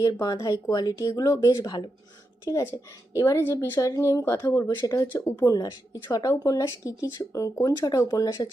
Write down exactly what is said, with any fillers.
এর বাঁধাই কোয়ালিটি এগুলো বেশ ভালো। ঠিক আছে, এবারে যে বিষয়টা নিয়ে আমি কথা বলবো সেটা হচ্ছে উপন্যাস। এই ছটা উপন্যাস কী কী কোন ছটা উপন্যাস আছে